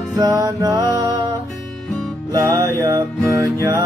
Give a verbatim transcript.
sana layak menyambut